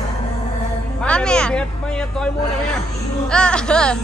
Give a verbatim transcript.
มาแม่เผ็ดไม่เห็ดซอยมูนะแม่